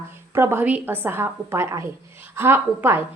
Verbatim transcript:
प्रभावी असा हा उपाय आहे. हा उपाय